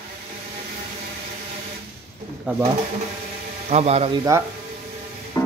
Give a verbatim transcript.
Aba? Ah, para kita.